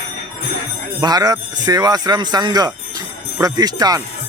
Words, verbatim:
Bharat Sevashram Sangh Pratishthan